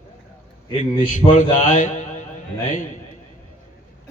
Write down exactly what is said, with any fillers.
એ નિષ્ફળ જાય નહીં.